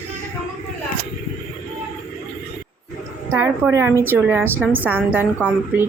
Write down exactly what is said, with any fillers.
তারপরে আমি চলে আসলাম স্নান দান কমপ্লিট